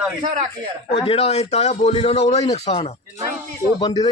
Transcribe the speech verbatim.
ਉਹ ਜਿਹੜਾ ਇਹ ਤਾਇਆ ਬੋਲੀ ਲਾਉਂਦਾ ਉਹਦਾ ਹੀ ਨੁਕਸਾਨ ਆ, ਉਹ ਬੰਦੇ ਦਾ